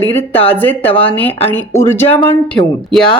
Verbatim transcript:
शरीर ताजे तवाने आणि ऊर्जावान ठेवून या